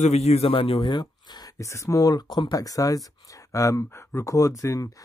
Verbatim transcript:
of a user manual here. It's a small compact size, um, records in